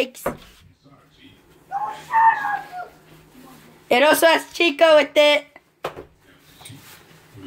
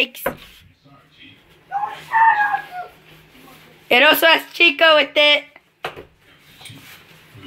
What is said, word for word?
It also has Chico with it.